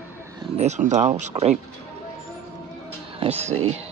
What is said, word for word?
And this one's all scraped. Let's see.